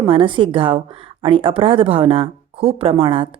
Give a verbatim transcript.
मानसिक घाव आणि अपराध भावना खूप प्रमाणात